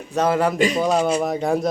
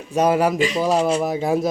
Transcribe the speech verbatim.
যাও নাম দে কলা বাবা গাঞ্জা